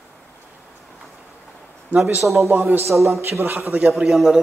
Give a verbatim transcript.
Nabiy sallallohu alayhi vasallam kibr haqida gapirganlarida